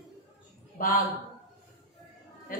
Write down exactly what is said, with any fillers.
बाघ